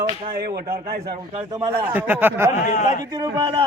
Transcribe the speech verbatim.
काय वोटावर काय सांगू काय तुम्हाला किती रुपयाला